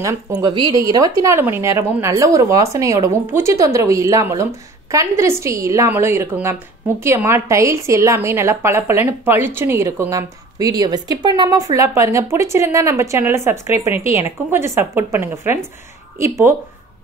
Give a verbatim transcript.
உங்க வீடு இருபத்தி நாலு மணி நேரமும் நல்ல ஒரு வாசனையோடவும் பூச்சி தொந்தரவு இல்லாமலும் கண் திருஷ்டி இல்லாமலும் இருக்குங்க. முக்கியமா டைல்ஸ் எல்லாமே நல்லா பளபளன்னு பளிச்சுன்னு இருக்குங்க. வீடியோவை ஸ்கிப் பண்ணாம ஃபுல்லா பாருங்க. பிடிச்சிருந்தா நம்ம சேனலை சப்ஸ்கிரைப் பண்ணிட்டு எனக்கும் கொஞ்சம் சப்போர்ட் பண்ணுங்க ஃப்ரெண்ட்ஸ். இப்போ